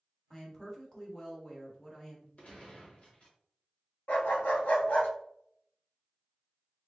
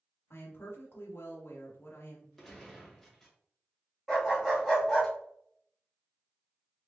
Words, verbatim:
I am perfectly well aware of what I am